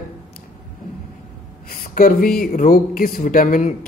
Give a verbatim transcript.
scurvy रोग किस vitamin